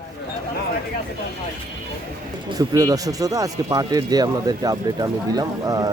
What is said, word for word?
সুপ্রিয় দর্শক শ্রোতা, আজকে পাটের যে আপনাদেরকে আপডেট আমি দিলাম।